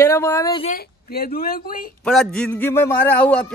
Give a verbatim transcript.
तेरा मामे છે પેદુએ કોઈ પણ આ જિંદગી માં મારે આવું